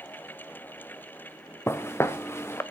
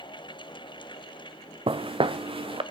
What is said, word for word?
(no speech)